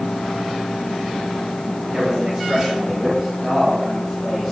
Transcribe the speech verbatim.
There was an expression, they whipped the dog on his face.